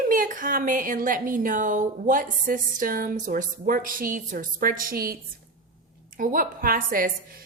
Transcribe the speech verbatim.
Leave me a comment and let me know what systems or worksheets or spreadsheets or what process